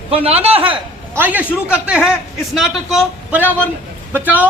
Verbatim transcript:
बनाना है। आइए शुरू करते हैं इस नाटक को। पर्यावरण बचाओ।